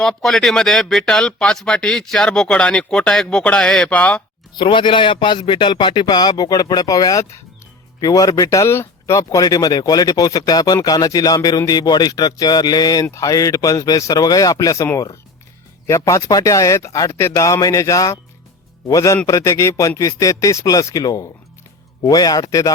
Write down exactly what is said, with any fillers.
Top quality मध्ये beetle पाच पाटी चार बोकड आणि कोटा एक बोकड आहे पहा. सुरुवातीला या पाच बीटल पाटी पहा, बोकड पुढे पाहूयात. प्युअर बीटल टॉप क्वालिटी मध्ये. क्वालिटी पाहू शकता आपण. कानाची लांबी रुंदी, बॉडी स्ट्रक्चर, लेंथ, हाईट, पंच बेस सर्व काही आपल्या समोर. या पाच पाट्या आहेत आठ ते दहा महिन्याच्या. वजन प्रत्येकी पंचवीस ते तीस प्लस किलो. वय आठ ते दहा